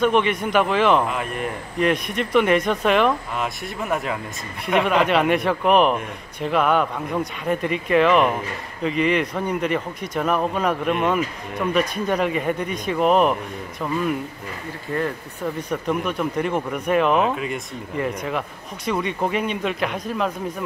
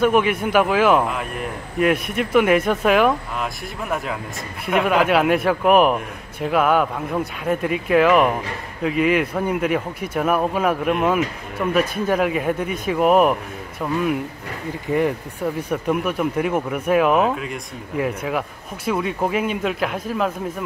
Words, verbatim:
쓰고 계신다고요? 아, 예. 예, 시집도 내셨어요? 아, 시집은 아직 안 냈습니다. 시집은 아직 안 내셨고, 예. 제가 방송 잘 해드릴게요. 예, 예. 여기 손님들이 혹시 전화 오거나 그러면 예, 예. 좀 더 친절하게 해드리시고, 예, 예. 좀 예. 이렇게 서비스 덤도 좀 드리고 그러세요. 아, 그러겠습니다. 예, 예, 제가 혹시 우리 고객님들께 하실 말씀 있으면